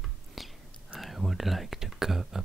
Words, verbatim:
I would like to go a